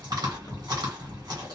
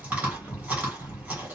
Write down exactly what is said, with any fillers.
(no speech)